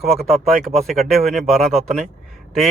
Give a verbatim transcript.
ਵੱਖ-ਵੱਖ ਤੱਤ ਆ, ਇੱਕ ਪਾਸੇ ਕੱਢੇ ਹੋਏ ਨੇ ਬਾਰਾਂ ਤੱਤ ਨੇ। ਤੇ